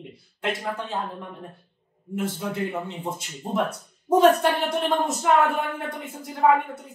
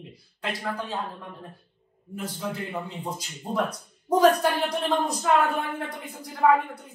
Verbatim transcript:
Teď na to já nemám, ne, nezvedej na mě oči, vůbec, vůbec tady na to nemám už náladu, ani na to nejsem zvědavá, ani na to nejsem